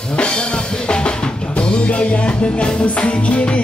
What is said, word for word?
Akan api, kamu goyang dengan musik ini.